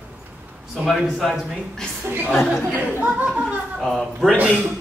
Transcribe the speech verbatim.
Somebody besides me? uh, uh, Brittany